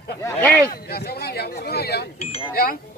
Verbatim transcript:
Yes. Ya, saya ulang ya, ulang ya. Ya.